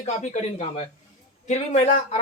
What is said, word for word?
काफी कठिन काम है, फिर भी महिला